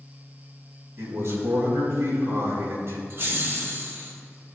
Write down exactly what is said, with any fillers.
It was four hundred feet high and two